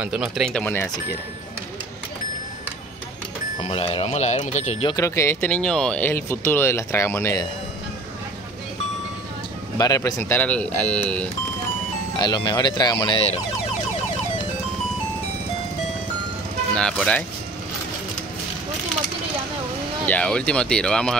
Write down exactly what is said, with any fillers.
Unos treinta monedas si quieren. Vamos a ver, vamos a ver, muchachos. Yo creo que este niño es el futuro de las tragamonedas. Va a representar al, al, a los mejores tragamonederos. Nada por ahí. Último tiro y ya me voy. Ya, último tiro. Vamos a ver.